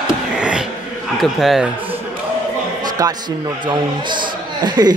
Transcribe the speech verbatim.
Good pass. Scott Sino Jones.